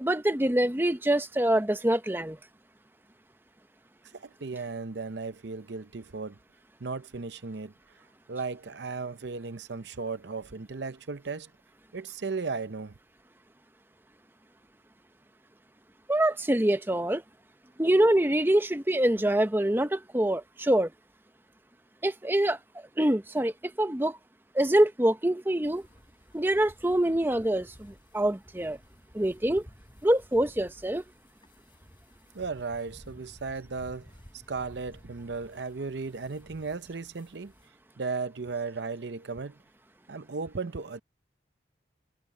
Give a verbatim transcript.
but the delivery just uh, does not land. Exactly, and then I feel guilty for not finishing it. Like I am failing some sort of intellectual test. It's silly, I know. Not silly at all. You know, reading should be enjoyable, not a core chore. If it, sorry, if a book isn't working for you, there are so many others out there waiting. Don't force yourself. You are right. So, beside the Scarlet Bundle, have you read anything else recently that you had highly recommend? I'm open to